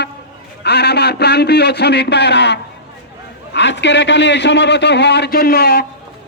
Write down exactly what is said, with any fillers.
আর আমার প্রাণপ্রিয় শ্রমিক ভাইরা, আজকের এখানে সমবেত হওয়ার জন্য